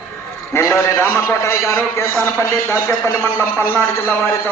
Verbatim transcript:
నెల్లూరి రామకోటయ్య గారు కేసానపల్లి దాచేపల్లి మండలం పల్నాడు జిల్లా వారితో